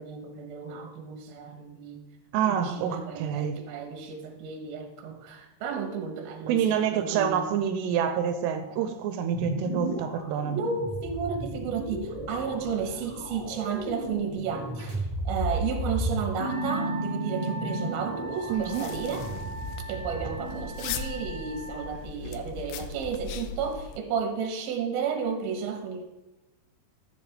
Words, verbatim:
venuto a prendere un autobus e arrivi Ah, vicino e poi magari ti okay. fai discesa a piedi, ecco. Però molto molto bello, Quindi non sì. è che c'è una Non... funivia, per esempio. Oh, scusami, ti ho interrotta, No, no, perdonami. figurati, figurati, hai ragione, sì, sì, c'è anche la funivia. Eh, io quando sono andata, devo dire che ho preso l'autobus per Mhm. salire e poi abbiamo fatto i nostri giri, siamo andati a vedere la chiesa e tutto, e poi per scendere abbiamo preso la funivia.